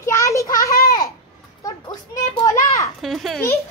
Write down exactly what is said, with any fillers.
क्या लिखा है? तो उसने बोला कि